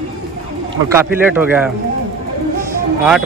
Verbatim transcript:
और काफ़ी लेट हो गया है। आठ